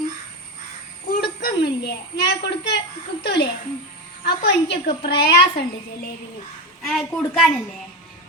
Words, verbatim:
കൊടുക്കുന്നില്ലേ, ഞാൻ കൊടുക്ക കുത്തൂലേ. അപ്പോൾ എനിക്കൊക്കെ പ്രയാസമുണ്ട് ജിലേബി കൊടുക്കാനല്ലേ.